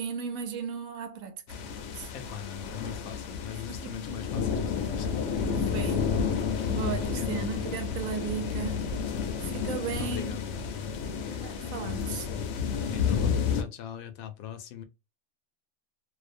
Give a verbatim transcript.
Eu não imagino a prática. É claro, é muito fácil. É um dos instrumentos mais fáceis de fazer. Bem, olha, Cristiano, obrigado pela dica. Fica bem. Obrigado. Falamos. Então, tchau, tchau e até à próxima.